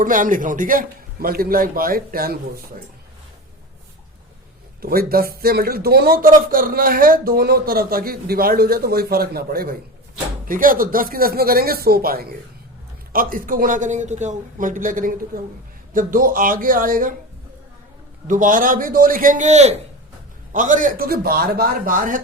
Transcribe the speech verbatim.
मैं एम लिख रहा हूं, ठीक है, multiply by ten whole square. तो भाई दस से मल्टीप्लाई दोनों तरफ करना है, दोनों तरफ, ताकि डिवाइड हो जाए तो वही फर्क ना पड़े भाई, ठीक है। तो दस की दस में करेंगे सौ पाएंगे। अब इसको गुणा करेंगे तो क्या होगा, मल्टीप्लाई करेंगे तो क्या होगा, जब दो आगे आएगा दोबारा भी दो लिखेंगे, अगर क्योंकि बार बार बार है